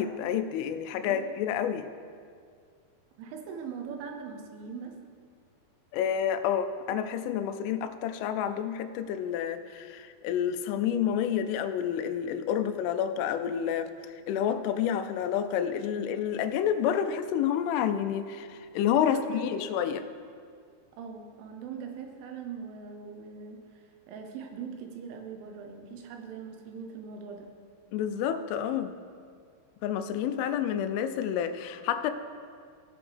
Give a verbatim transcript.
طيب طيب دي يعني حاجة كبيرة قوي. بحس ان الموضوع ده عند المصريين بس. اه آه، انا بحس ان المصريين اكتر شعب عندهم حتة ال- الصميمية دي او ال- ال- القرب في العلاقة او ال- اللي هو الطبيعة في العلاقة ال- ال- الاجانب بره بحس ان هم يعني اللي هو رسميين شوية. اه عندهم جفاف فعلا وفي حدود كتير قوي بره، يعني مفيش حد زي المصريين في الموضوع ده. بالظبط اه. فالمصريين فعلا من الناس اللي حتى